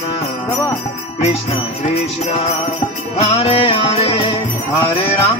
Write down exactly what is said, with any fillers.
Krishna Krishna Hare Hare Hare Ram